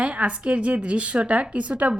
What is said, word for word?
আজকের যে দৃশ্যটা কিছুটা